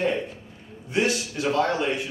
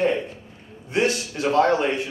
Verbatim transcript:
This is a violation